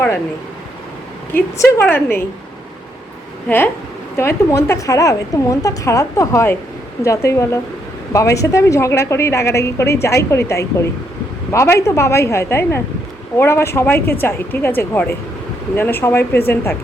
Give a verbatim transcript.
করার নেই, কিচ্ছু করার নেই। হ্যাঁ, তোমার তো মনটা খারাপ, একটু মনটা খারাপ তো হয় যতই বলো। বাবার সাথে আমি ঝগড়া করি, রাগারাগি করি, যাই করি তাই করি, বাবাই তো বাবাই হয়, তাই না? ওর আবার সবাইকে চাই, ঠিক আছে, ঘরে যেন সবাই প্রেজেন্ট থাকে।